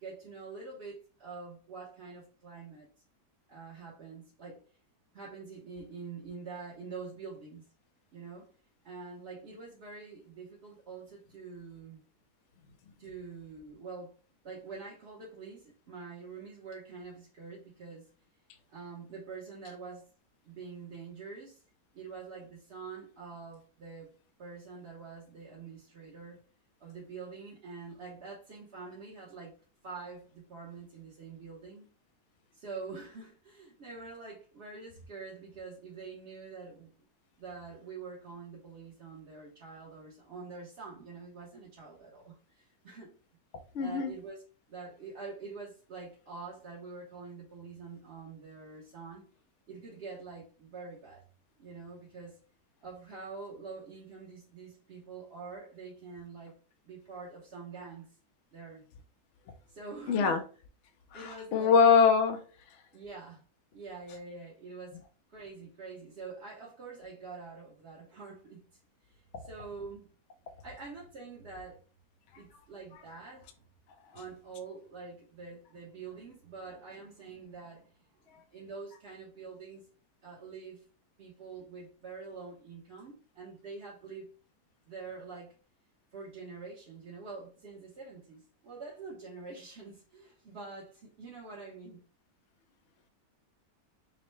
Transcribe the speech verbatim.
get to know a little bit of what kind of climate uh, happens, like happens in, in, in, that, in those buildings, you know? And like it was very difficult also to, to well, like when I called the police, my roomies were kind of scared because um, the person that was being dangerous, it was like the son of the person that was the administrator of the building, and like that same family had like five departments in the same building. So they were like very scared because if they knew that that we were calling the police on their child or on their son, you know, it wasn't a child at all. Mm-hmm. That it was that it, it was like us that we were calling the police on on their son. It could get like very bad, you know, because of how low income these these people are. They can like be part of some gangs there. So yeah. It was like, whoa. Yeah, yeah, yeah, yeah. It was crazy, crazy. So I, of course, I got out of that apartment. So I, I'm not saying that it's like that on all like the the buildings, but I am saying that in those kind of buildings uh, live people with very low income, and they have lived there like for generations, you know, well, since the seventies. Well, that's not generations, but you know what I mean.